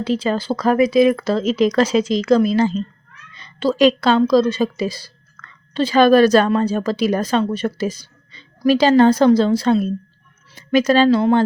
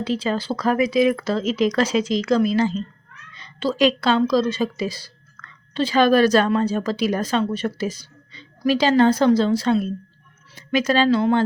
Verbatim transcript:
पतीच्या सुखाव्यतिरिक्त इथे कशाचीही कमी नाही. तू एक काम करू शकतेस. तुझ्या गरजा माझ्या पतीला सांगू शकतेस. मी त्यांना समजावून सांगेन. मित्रांनो, माझा